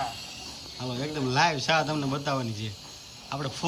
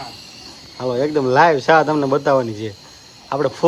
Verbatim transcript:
હાલો એકદમ લાઈવ શા તમને બતાવવાની છે આપણે